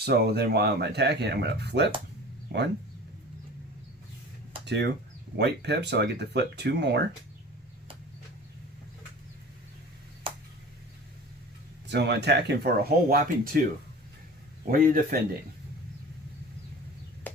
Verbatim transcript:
So then while I'm attacking, I'm going to flip. One, two, white pip, so I get to flip two more. So I'm attacking for a whole whopping two. What are you defending?